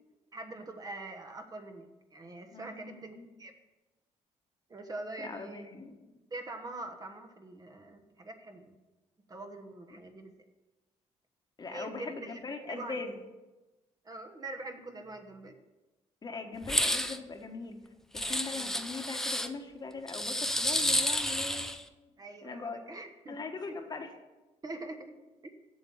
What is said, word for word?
لحد ما تبقى اطول منك، يعني السمكه دي بتكبر ما شاء الله لا يعني. بس هي طعمها طعمها في ال- في الحاجات حلو، الطواجن والحاجات دي بالذات. لا، هي وبحب يمكن الجمبري حلوة الاسباز. عندنا. اه لا، انا بحب كل انواع الجمبري. لا، الجمبري الاسباز ده بيبقى جميل. بس بقى لما تعمليه بقى كده جمش بقى كده او بصل صغير، يا لهوي. انا ايوه. جوعت. انا عايزه اكل جمبري.